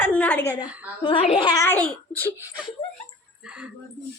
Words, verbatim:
అన్నాడు కదా వాడు ఆడి